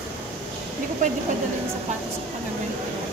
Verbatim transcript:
Hindi ko pwede padala yung sapatos sa panamin.